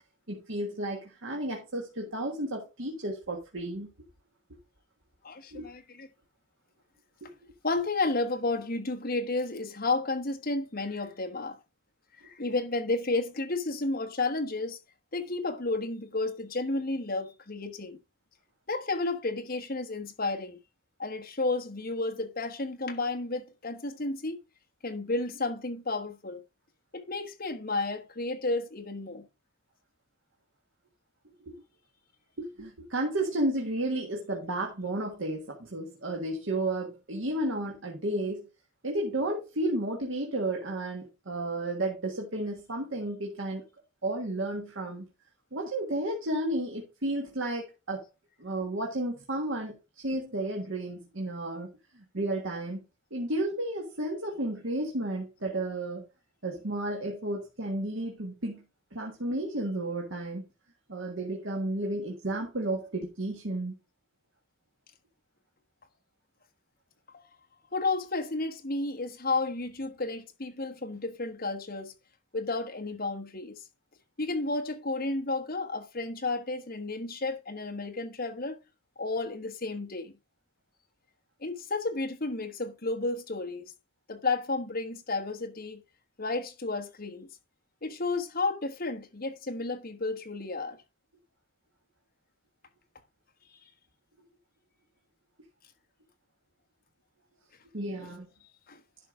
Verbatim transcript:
It feels like having access to thousands of teachers for free. One thing I love about YouTube creators is how consistent many of them are. Even when they face criticism or challenges, they keep uploading because they genuinely love creating. That level of dedication is inspiring, and it shows viewers that passion combined with consistency can build something powerful. It makes me admire creators even more. Consistency really is the backbone of their success. Uh, they show up even on uh, days when they don't feel motivated, and uh, that discipline is something we can all learn from. Watching their journey, it feels like a, uh, watching someone chase their dreams in a real time. It gives me a sense of encouragement that uh, uh, small efforts can lead to big transformations over time. Uh, they become living example of dedication. What also fascinates me is how YouTube connects people from different cultures without any boundaries. You can watch a Korean blogger, a French artist, an Indian chef, and an American traveler all in the same day. It's such a beautiful mix of global stories. The platform brings diversity right to our screens. It shows how different yet similar people truly are. Yeah.